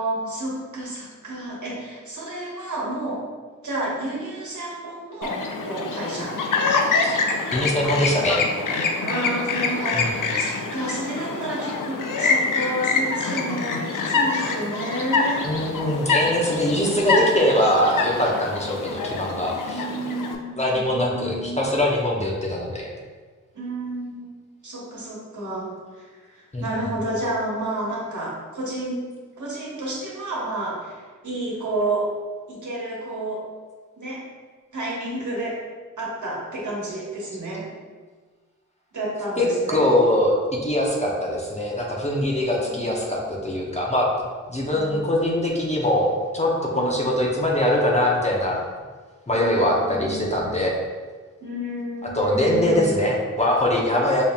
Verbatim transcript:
あ、そっかそっか。え、それはもう、じゃあ輸入専門のこう会社ってことですか？輸入専門でしたね。ああ、なるほど。そっか、それだったら結構、そっか、そうですよね。そうですよね。うーん、えー、それ輸出ができてれば良かったんでしょうけど、基盤が。うん。何もなく、ひたすら日本で売ってたので。うん。そっかそっか。うんうん。なるほど。じゃあ、まあ、なんか、個人、個人としては、まあ、いい、こう、いける、こう、ね、タイミングであったって感じですね。だったんで結すね。構行きやすかったですね。なんか踏ん切りがつきやすかったというか、まあ自うん。分個人的にもちょっとこの仕事いつまでやるかなみたいな迷いはあったりしてたんで、うーん。あと年齢ですね。ワーホリやばい